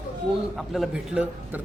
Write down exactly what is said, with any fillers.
कोण आपल्याला भेटलं तर